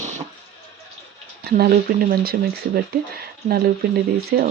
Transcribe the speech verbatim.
నలుగు పిండి మంచిగా మిక్సీ పెట్టి నలుగు పిండి తీసి